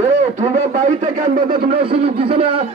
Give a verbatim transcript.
তোমরা বাড়িতে কেন বাবা, তোমরা সুযোগ দিছে না।